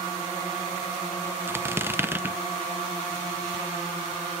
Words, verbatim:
(no speech)